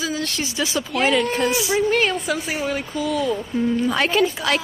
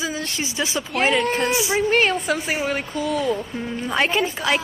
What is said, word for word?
And then she's disappointed because bring me something really cool. Mm, I can I